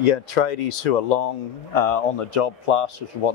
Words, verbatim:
Yeah, tradies who are long uh, on the job, plasters, what